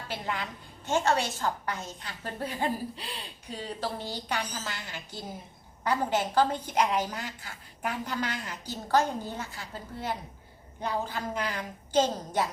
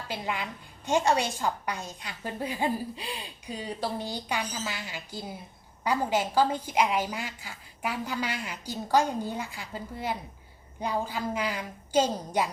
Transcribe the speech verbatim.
เป็นร้านเทคเอาเวย์ช็อปไปค่ะเพื่อนๆคือตรงนี้การทำมาหากินป้าหมวกแดงก็ไม่คิดอะไรมากค่ะการทำมาหากินก็อย่างนี้แหละค่ะเพื่อนๆเราทำงานเก่งอย่าง